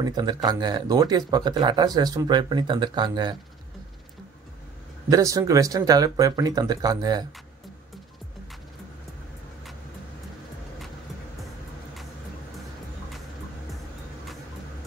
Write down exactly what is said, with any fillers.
பண்ணி தந்திருக்காங்க. இந்த ஓடிஎஸ் பக்கத்தில் அட்டாச் ரெஸ்ட் ரூம் ப்ரொவைட் பண்ணி தந்திருக்காங்க. இந்த ரெஸ்ட் ரூமுக்கு வெஸ்டர்ன் டாய்லெட் ப்ரொவைட் பண்ணி தந்திருக்காங்க.